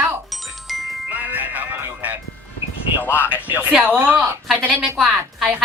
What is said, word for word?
มาเลยครับผมอยู่แพนเสี่ยวว่าเสี่ยวเสี่ยวใครจะเล่นไม้กวาดใคร